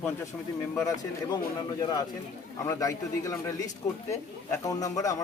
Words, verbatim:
পঞ্চায়েত সমিতির মেম্বার আছেন এবং অন্যান্য যারা আছেন আমরা দায়িত্ব দিয়ে গেলাম একটা লিস্ট করতে অ্যাকাউন্ট নাম্বারে আমরা